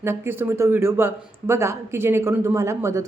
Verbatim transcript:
नक्कीच तुम्ही तो व्हिडिओ ब बघा की जेणेकरून तुम्हाला मदत